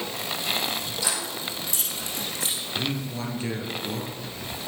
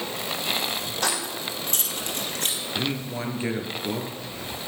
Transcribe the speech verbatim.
Didn't one get a book